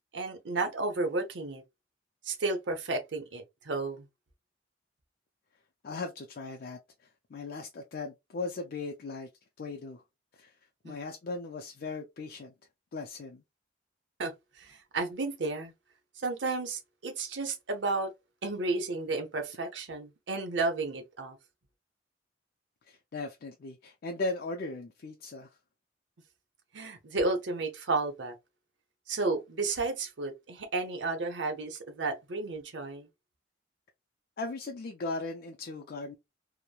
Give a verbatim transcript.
and not overworking it, still perfecting it though. I'll have to try that. My last attempt was a bit like Play Doh. My husband was very patient, bless him. I've been there. Sometimes it's just about embracing the imperfection and loving it off. Definitely. And then ordering pizza. The ultimate fallback. So, besides food, any other hobbies that bring you joy? I've recently gotten into gardening.